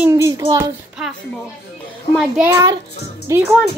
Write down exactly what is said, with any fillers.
These gloves possible. My dad, do you go on